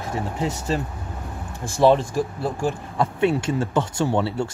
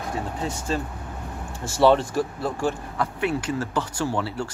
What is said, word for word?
In the piston, the sliders look good. I think in the bottom one it looks